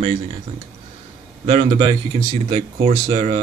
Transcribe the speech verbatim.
amazing, I think. There on the back you can see the Corsair uh,